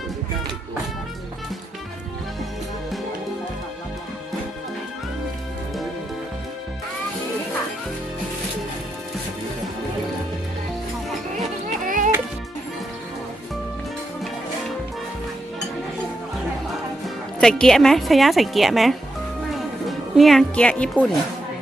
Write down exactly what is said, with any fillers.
ใส่เกี๊ยะไหมชายาใส่เกี๊ยะไหมเนี่ยเกี๊ยะญี่ปุ่น